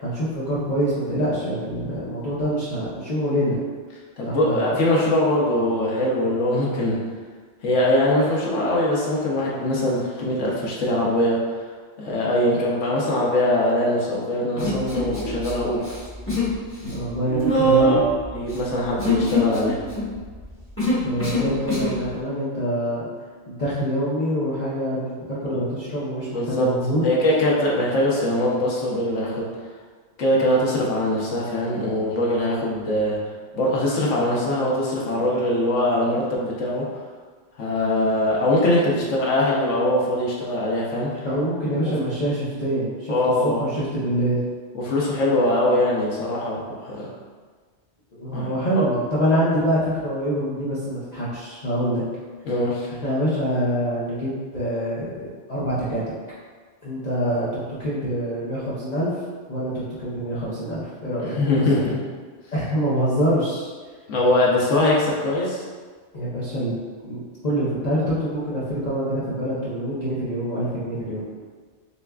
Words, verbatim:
هنشوف إيجار كويس، ما تقلقش، الموضوع ده مش ه... مش يوم وليلة. طب ب- في مشروع برضه حلو اللي هو ممكن، هي يعني مش مشروع قوي، بس ممكن واحد مثلا تلتمية ألف يشتري عربية، آه، أيا كان بقى، مثلا عربية لانوس أو كده، مثلا ممكن نشغلها أوبر. والله فكرة. اه، يجيب مثلا حد يشتغل عليها. والله فكرة انها كمان انت دخل يومي وحاجة مش بتاكل ولا تشرب ومش محتاجة بالظبط، مجهود. هي كده كده محتاجة صيانات بس، والراجل هياخد كده كده هتصرف على نفسها، فاهم، والراجل هياخد آه، برضه هتصرف على نفسها وتصرف على الراجل اللي هو المرتب بتاعه. ه- أو ممكن أنت تشتغل عليها، حاجة يبقى هو فاضي يشتغل عليها، فاهم. او ممكن يا باشا وف- نمشيها شيفتين، شيفت الصبح اه، وشيفت بالليل. وفلوسه حلوة أوي يعني صراحة و... هو حلو. طب انا عندي بقى فكرة قريبة من دي، بس ما تضحكش هقول لك. آه، احنا يا باشا نجيب آه، اربع تكاتك. انت توكتوكين بمية وخمسين الف وانا توكتوكين بمية وخمسين الف، ايه رأيك نقسم؟ ما بهزرش. ما هو بس هو هيكسب كويس. يا باشا ال- كل الف... انت عارف التوك توك ممكن يقفل لي كام عندنا في البلد؟ تمنمية جنيه في اليوم و1000 جنيه في اليوم.